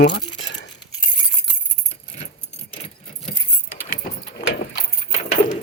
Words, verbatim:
What?